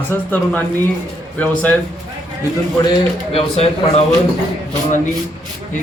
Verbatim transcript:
असंच तरुणांनी व्यवसायात इथून पुढे व्यवसायात पडावं, तरुणांनी हे